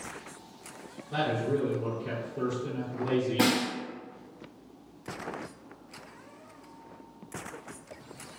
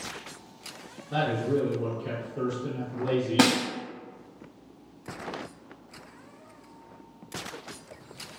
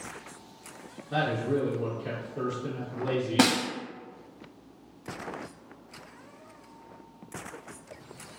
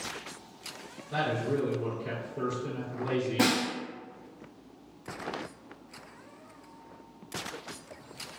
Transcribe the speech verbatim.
That is really what kept Thurston lazy.